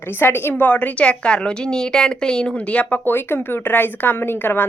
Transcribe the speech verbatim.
ਸਾਡੀ ਐਮਬੋਡਰੀ ਚੈੱਕ ਕਰ ਲਓ ਜੀ, ਨੀਟ ਐਂਡ ਕਲੀਨ ਹੁੰਦੀ ਆ। ਆਪਾਂ ਕੋਈ ਕੰਪਿਊਟਰਾਈਜ਼ ਕੰਮ ਨਹੀਂ ਕਰਵਾਉਂਦੇ।